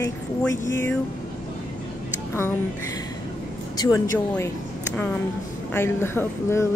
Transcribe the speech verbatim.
for you um, to enjoy. Um, I love Lily.